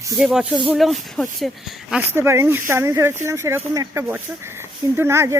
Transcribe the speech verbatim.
যে বছরগুলো হচ্ছে আসতে পারেনি, তো আমি ভেবেছিলাম সেরকম একটা বছর, কিন্তু না, যে